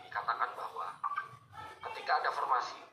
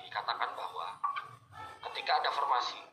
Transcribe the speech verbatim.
dikatakan bahwa ketika ada formasi